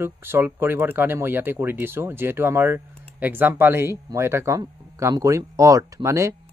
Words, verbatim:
solve কৰিবৰ কাৰণে মই ইয়াতে কৰি দিছো যেহেতু আমাৰ এক্সাম্পল হে মই এটা কাম কাম কৰিম অৰ্থ মানে